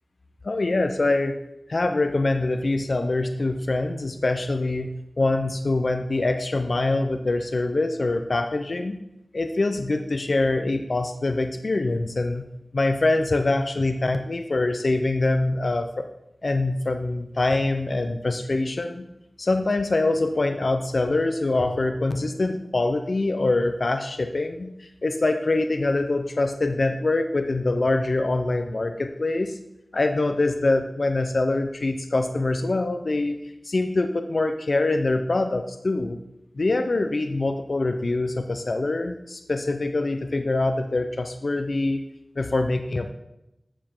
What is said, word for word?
Oh, yes, I have recommended a few sellers to friends, especially ones who went the extra mile with their service or packaging. It feels good to share a positive experience, and my friends have actually thanked me for saving them uh, fr- and from time and frustration. Sometimes I also point out sellers who offer consistent quality or fast shipping. It's like creating a little trusted network within the larger online marketplace. I've noticed that when a seller treats customers well, they seem to put more care in their products too. Do you ever read multiple reviews of a seller specifically to figure out if they're trustworthy before making a